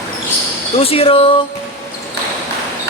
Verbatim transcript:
two zero.